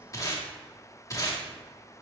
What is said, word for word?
(no speech)